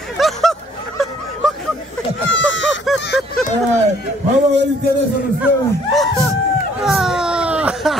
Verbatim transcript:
Vamos a ver ustedes a ustedes.